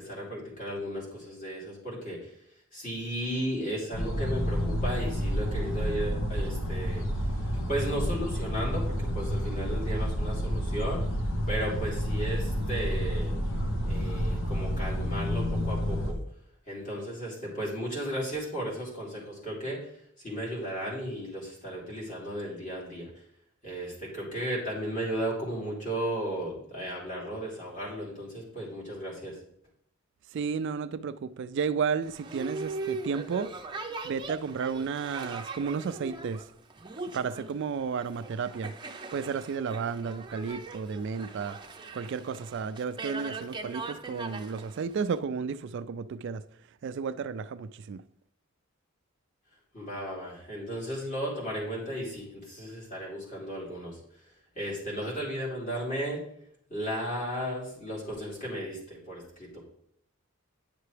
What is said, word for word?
empezar a practicar algunas cosas de esas porque sí es algo que me preocupa y sí lo he querido ir, este, pues no solucionando porque pues al final del día no es una solución, pero pues sí este, eh, como calmarlo poco a poco. Entonces, este, pues muchas gracias por esos consejos, creo que sí me ayudarán y los estaré utilizando del día a día. Este, creo que también me ha ayudado como mucho a hablarlo, desahogarlo, entonces pues muchas gracias. Sí, no, no te preocupes. Ya igual, si tienes este tiempo, vete a comprar unas, como unos aceites para hacer como aromaterapia. Puede ser así de lavanda, de eucalipto, de menta, cualquier cosa. O sea, ya ves que vienen así unos palitos con los aceites o con un difusor, como tú quieras. Eso igual te relaja muchísimo. Va, va, va. Entonces lo tomaré en cuenta y sí, entonces estaré buscando algunos. Este, no se te olvide mandarme las, los consejos que me diste por escrito.